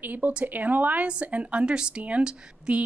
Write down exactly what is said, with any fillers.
able to analyze and understand the